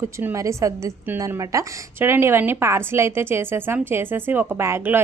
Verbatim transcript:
కూర్చుని మరీ సర్దుతుంది అనమాట. చూడండి ఇవన్నీ పార్సల్ అయితే చేసేసాం. చేసేసి ఒక బ్యాగ్లో